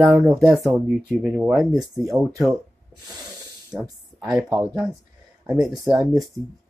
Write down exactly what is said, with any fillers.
I don't know if that's on YouTube anymore. I missed the Oto. I'm, I apologize. I meant to say I missed the